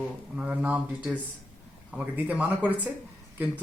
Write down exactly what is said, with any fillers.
ওনারা নাম ডিটেলস আমাকে দিতে মানা করেছে, কিন্তু